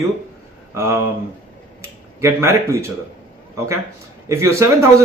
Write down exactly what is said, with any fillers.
you um, get married to each other. Okay, if your seventh house is